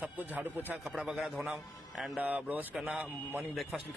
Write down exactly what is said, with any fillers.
सब कुछ झाड़ू पोछा, कपड़ा वगैरह धोना एंड ब्रश करना, मॉर्निंग ब्रेकफास्ट भी